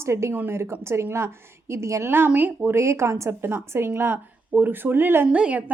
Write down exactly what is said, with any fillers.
ஸ்டெட்டிங் ஒன்று இருக்கும் சரிங்களா. இது எல்லாமே ஒரே கான்செப்ட் தான் சரிங்களா. ஒரு சொல்லிலேருந்து எத்தனை